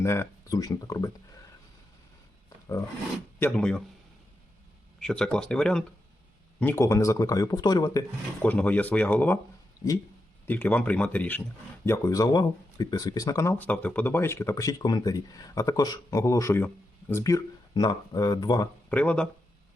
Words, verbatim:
не зручно так робити. Я думаю, що це класний варіант. Нікого не закликаю повторювати, в кожного є своя голова і тільки вам приймати рішення. Дякую за увагу, підписуйтесь на канал, ставте вподобаєчки та пишіть коментарі. А також оголошую збір на два прилади